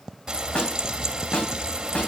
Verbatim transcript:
(no speech)